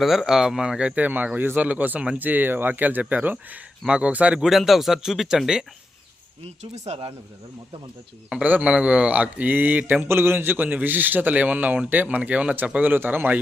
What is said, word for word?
Brother మనకైతే మా యూజర్ల కోసం మంచి వాక్యాలు చెప్పారు. మాకు ఒకసారి గుడి అంతా ఒకసారి చూపించండి. చూపిస్తారా బ్రదర్? మొత్తం అంతా చూపి బ్రదర్. మనకు ఈ టెంపుల్ గురించి కొంచెం విశిష్టతలు ఏమన్నా ఉంటే మనకేమన్నా చెప్పగలుగుతారా? మా